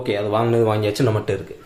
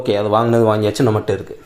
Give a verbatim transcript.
Okay, அது வாங்கினது வாங்கியாச்சு, நம்மகிட்ட இருக்குது.